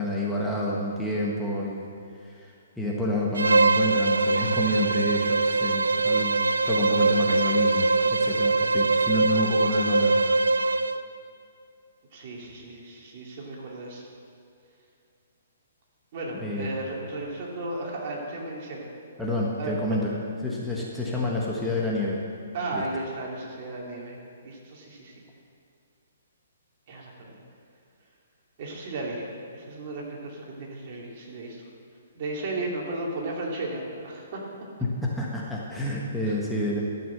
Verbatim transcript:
ahí varados un tiempo y, y después cuando los encuentran se habían comido entre ellos, se toca un poco el tema canibalismo, etcétera. Sí, si no, no me puedo acordar el nombre. Sí, sí, sí, sí, sí, sí recuerdo eso. Bueno, eh, regresando al tema inicial. Perdón, te comento, se, se, se llama La Sociedad de la Nieve. Ah, ahí está, La Sociedad de la Nieve. Listo, sí, sí, sí. Ya se acuerdo. Eso sí la vi. Esa es una de las cosas que tiene que sí la hizo. De serie me acuerdo ponía Franchella. eh, sí, de,